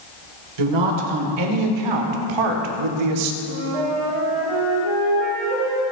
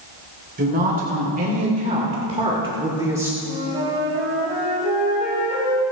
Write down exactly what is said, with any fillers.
Do not on any account part with the